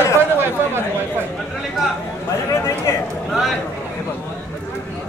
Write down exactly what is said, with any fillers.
wifi wifi